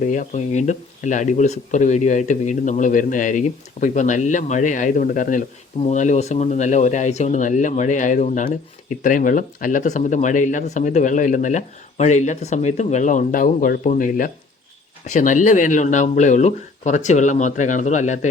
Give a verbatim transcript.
അപ്പോൾ വീണ്ടും നല്ല അടിപൊളി സൂപ്പർ വീഡിയോ ആയിട്ട് വീണ്ടും നമ്മൾ വരുന്നതായിരിക്കും. അപ്പോൾ ഇപ്പോൾ നല്ല മഴ ആയതുകൊണ്ട് പറഞ്ഞല്ലോ, ഇപ്പോൾ മൂന്നാല് ദിവസം കൊണ്ട് നല്ല ഒരാഴ്ച കൊണ്ട് നല്ല മഴ ആയതുകൊണ്ടാണ് ഇത്രയും വെള്ളം. അല്ലാത്ത സമയത്ത് മഴയില്ലാത്ത സമയത്ത് വെള്ളമില്ലെന്നല്ല, മഴയില്ലാത്ത സമയത്തും വെള്ളം ഉണ്ടാവും, കുഴപ്പമൊന്നുമില്ല. പക്ഷെ നല്ല വേനലുണ്ടാകുമ്പോഴേ ഉള്ളൂ കുറച്ച് വെള്ളം മാത്രമേ കാണത്തുള്ളൂ. അല്ലാത്ത